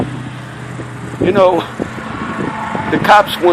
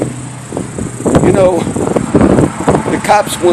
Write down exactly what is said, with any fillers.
You know, the cops want